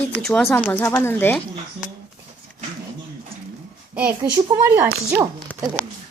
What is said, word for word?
좋아서 한번 사봤는데, 네, 그 슈퍼마리오 아시죠? 아이고,